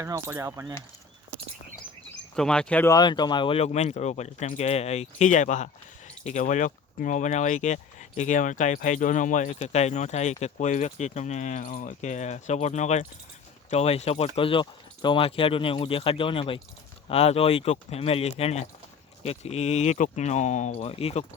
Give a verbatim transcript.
ન પડે આપણને. તો મારા ખેડૂ આવે ને તો મારે વ્લોગ મેન કરવો પડે, કેમ કે ખીજાય પાછા એ કે વ્લોગ ન બનાવાય કે એ કે કાંઈ ફાયદો ન મળે કે કાંઈ ન થાય કે કોઈ વ્યક્તિ તમને કે સપોર્ટ ન કરે. તો ભાઈ સપોર્ટ કરજો. તો મારા ખેડૂને હું દેખાડી દઉં ને ભાઈ. આ તો યુટ્યુબ ફેમિલી છે ને, એક યુટ્યુબનો યુટ્યુબ